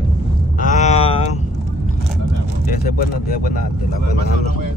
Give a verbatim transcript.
Ah, ese es bueno, es buena, de la buena.